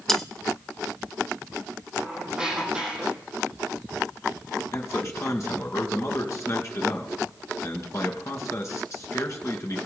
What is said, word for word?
At such times, however, the mother snatched it up, and by a process scarcely to be